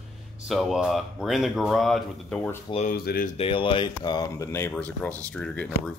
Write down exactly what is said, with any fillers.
So uh, we're in the garage with the doors closed. It is daylight. Um, the neighbors across the street are getting a roof